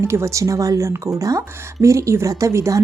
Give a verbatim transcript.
వచ్చిన వాళ్ళని కూడా మీరు ఈ వ్రత విధానం